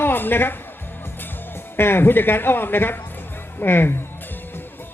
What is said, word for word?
อ้อมนะครับผู้จัดการอ้อมนะครับ